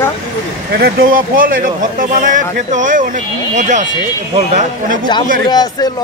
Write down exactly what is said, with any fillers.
এটা ডোয়া ফল, এটা ভর্তা বানায় খেতে হয়, অনেক মজা আছে। ফলটা অনেক উপকারী আছে।